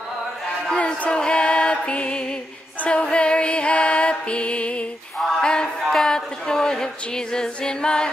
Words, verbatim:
I'm so happy, so very happy. I've got the joy of Jesus in my heart.